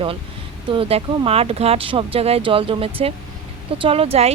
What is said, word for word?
জল। তো দেখো মাঠ ঘাট সব জায়গায় জল জমেছে। তো চলো যাই।